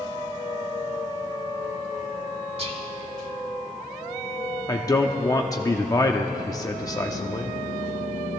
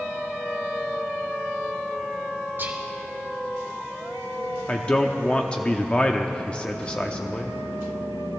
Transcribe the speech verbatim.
"I don't want to be divided," he said decisively.